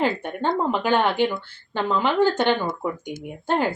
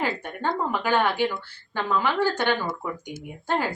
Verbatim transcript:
ಹೇಳ್ತಾರೆ. ನಮ್ಮ ಮಗಳ ಹಾಗೆ ನಮ್ಮ ಮಗಳ ಥರ ನೋಡ್ಕೊಳ್ತೀವಿ ಅಂತ ಹೇಳ್ತಾರೆ.